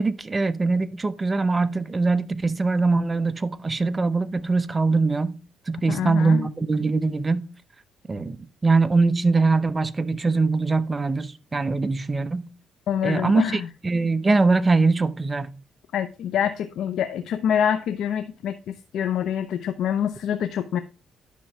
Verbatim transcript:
Venedik, evet Venedik çok güzel ama artık özellikle festival zamanlarında çok aşırı kalabalık ve turist kaldırmıyor. Tıpkı Hı İstanbul'un hı. bazı bölgeleri gibi. Ee, Yani onun için de herhalde başka bir çözüm bulacaklardır. Yani öyle düşünüyorum. Ee, Umarım. Ama şey e, genel olarak her yeri çok güzel. Evet, gerçekten ge- çok merak ediyorum ve gitmek de istiyorum oraya da çok. Mısır'a da çok merak